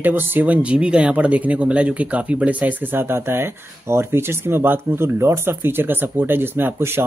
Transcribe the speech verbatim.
वो seven GB का यहाँ पर देखने को मिला, जो कि काफी बड़े साइज के साथ आता है। और फीचर्स की मैं बात करूं तो लॉट्स ऑफ फीचर का सपोर्ट है, जिसमें आपको